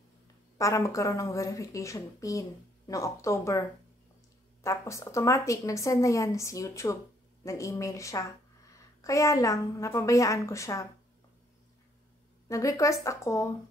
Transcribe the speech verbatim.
para magkaroon ng verification pin noong October. Tapos automatic, nag-send na yan si YouTube. Nag-email siya. Kaya lang, napabayaan ko siya. Nag-request ako